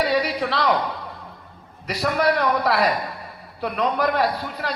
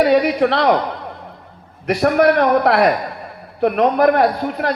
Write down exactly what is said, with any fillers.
यदि चुनाव दिसंबर में होता है तो नवंबर में अधिसूचना